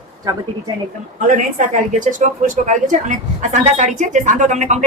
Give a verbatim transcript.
આ બધી ડિઝાઇન એકદમ કલર રેન્જ સાથે આવી ગયો છે, સ્ટોક ફૂલ સ્ટોક આવી ગયો છે અને આ સાંધા સાડી છે જે સાંધો તમને